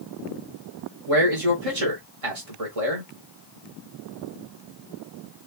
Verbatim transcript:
"Where is your pitcher?" asked the bricklayer.